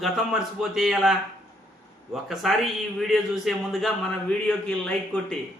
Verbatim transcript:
గతం మర్చిపోతే ఎలా? ఒక్కసారి ఈ వీడియో చూసే ముందుగా మన వీడియోకి లైక్ కొట్టి